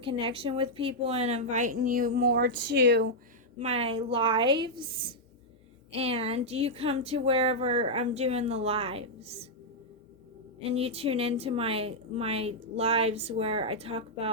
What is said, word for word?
connection with people and inviting you more to my lives, and you come to wherever I'm doing the lives, and you tune into my my lives where I talk about